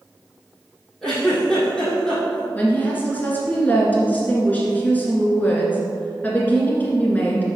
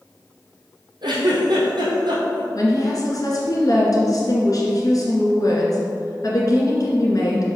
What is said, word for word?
When he has successfully learned to distinguish a few single words, a beginning can be made